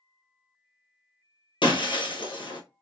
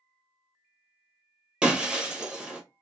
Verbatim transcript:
(no speech)